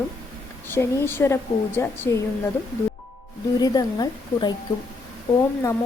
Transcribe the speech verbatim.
ശനീശ്വര പൂജ ചെയ്യുന്നതും ദുരിതങ്ങൾ കുറയ്ക്കും. ഓം നമോ